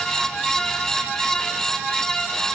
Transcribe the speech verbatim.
(no speech)